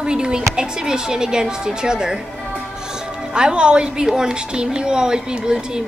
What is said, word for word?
We'll be doing exhibition against each other. I will always be orange team, he will always be blue team.